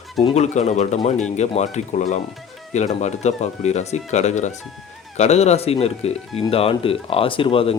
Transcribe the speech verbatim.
உங்களுக்கான வருடமாக நீங்கள் மாற்றிக்கொள்ளலாம். இதில் நம்ம அடுத்த பார்க்கக்கூடிய ராசி கடகராசி. கடகராசினருக்கு இந்த ஆண்டு ஆசீர்வாதங்கள்